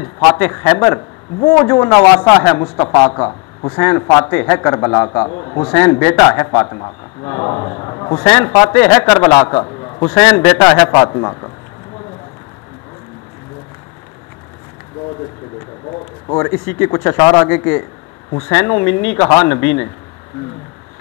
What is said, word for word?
फाते खैबर वो जो नवासा है मुस्तफ़ा का, हुसैन फाते है करबला का, हुसैन बेटा है फातिमा का। हुसैन फाते है करबला का, हुसैन बेटा है फातिमा का। और इसी के कुछ अशार आगे के हुसैनो मिन्नी कहा नबी ने,